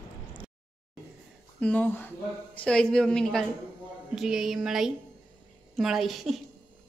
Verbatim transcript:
मोह। सो इस भी मम्मी निकाल जी है ये मलाई मलाई